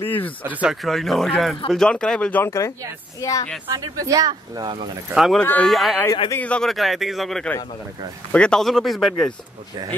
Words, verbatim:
Please. I just start crying now again. Will John cry? Will John cry? Yes. Yeah. Yes. one hundred percent. Yeah. No, I'm not gonna cry. I'm gonna. No. I, I, I think he's not gonna cry. I think he's not gonna cry. I'm not gonna cry. Okay, thousand rupees bet, guys. Okay.